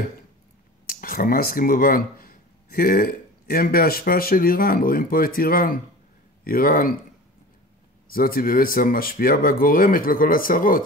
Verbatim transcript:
חמאס כמובן, כי הם בהשפעה של איראן, רואים פה את איראן. איראן זאת היא בעצם משפיעה בה, גורמת לכל הצרות.